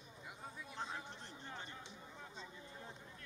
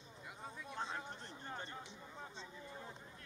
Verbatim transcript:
야, 선생님. 아, 그래도 이 자리.